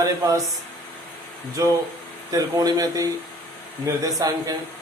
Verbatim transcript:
हमारे पास जो त्रिकोणमिति निर्देशांक हैं